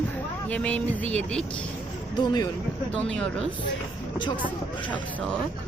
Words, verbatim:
Yemeğimizi yedik. Donuyorum. Donuyoruz. Çok soğuk. Çok soğuk.